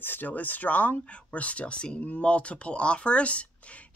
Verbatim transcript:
still is strong. We're still seeing multiple offers.